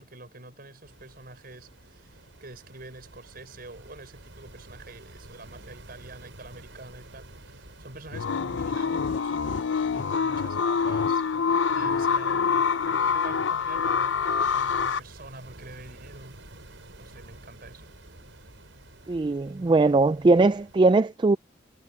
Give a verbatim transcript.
Que lo que notan esos personajes que describen Scorsese o bueno, ese típico personaje eso, de la mafia italiana, italoamericana y tal, son personajes muy dinámicos, persona porque le dé dinero, no sé, me encanta eso. Y bueno, tienes, tienes tu